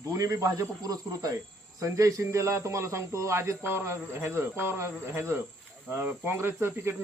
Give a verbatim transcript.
दोन्ही बी भाजप पुरस्कृत आहे. संजय शिंदेला तुम्हाला सांगतो अजित पवार ह्याचं पवार ह्याचं काँग्रेसचं तिकीट